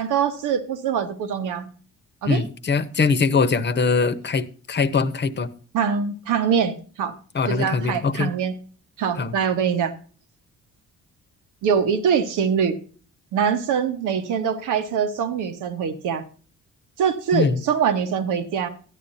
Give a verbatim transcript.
个是不适合是不重要，OK？嗯，这样这样，你先跟我讲它的开开端开端。汤汤面好，哦，就是要开汤面。好，来我跟你讲，有一对情侣，男生每天都开车送女生回家，这次送完女生回家。